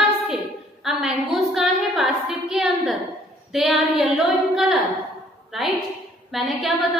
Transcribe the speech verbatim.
basket. अब mangoes कहाँ है? बास्केट के अंदर. They are yellow in color, right? मैंने क्या बताया?